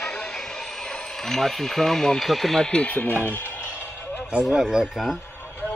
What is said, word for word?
I'm watching Chrome while I'm cooking my pizza, man. How's that look, huh?